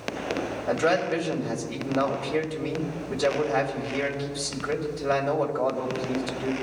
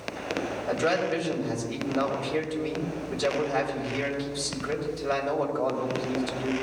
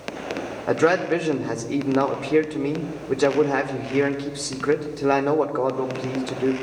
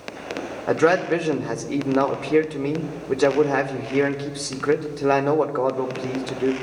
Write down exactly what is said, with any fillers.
A dread vision has even now appeared to me, which I would have you hear and keep secret, till I know what God will please to do.